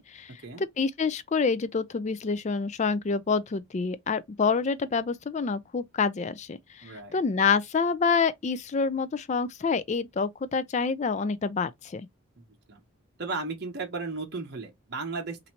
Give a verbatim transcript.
ওকে। তো বিশেষ করে এই যে তথ্য বিশ্লেষণ, স্বয়ংক্রিয় পদ্ধতি আর বড় ডেটা ব্যবস্থাপনা খুব কাজে আসে। তো রাইট। নাসা বা ইসরোর মতো সংস্থায় এই দক্ষতার চাহিদা অনেকটা বাড়ছে। বুঝলাম। তবে আমি কিন্তু একবারে নতুন হলে বাংলাদেশ